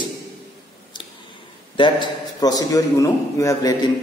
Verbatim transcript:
That procedure you know, you have read in